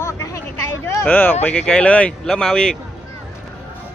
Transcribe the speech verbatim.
ก็ให้ไกลๆเด้อเออไปไกลๆเลยแล้วมาอีก